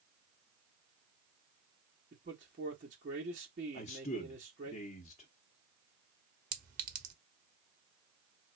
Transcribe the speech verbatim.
It puts forth its greatest speed, I making stood, it a straight... dazed.